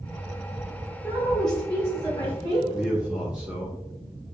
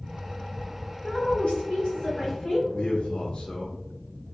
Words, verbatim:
Not only species of my faith. We have thought so.